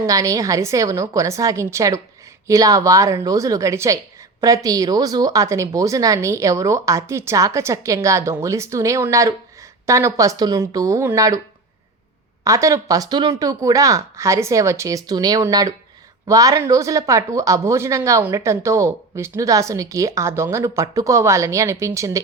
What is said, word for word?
గానే హరిసేవను కొనసాగించాడు. ఇలా వారం రోజులు గడిచాయి. ప్రతిరోజు అతని భోజనాన్ని ఎవరో అతి చాకచక్యంగా దొంగిలిస్తూనే ఉన్నారు. తను పస్తులుంటూ ఉన్నాడు. అతను పస్తులుంటూ కూడా హరిసేవ చేస్తూనే ఉన్నాడు. వారం రోజుల పాటు అభోజనంగా ఉండటంతో విష్ణుదాసునికి ఆ దొంగను పట్టుకోవాలని అనిపించింది.